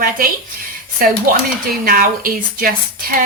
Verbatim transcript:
ready. So what I'm going to do now is just turn